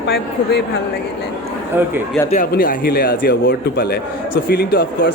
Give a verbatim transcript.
পাই খুবেই ভাল লাগিলে। অ'কে, ইয়াতে আপুনি আহিলে আজি এৱাৰ্ডটো পালে, চ' ফিলিংটো অফক'ৰ্চ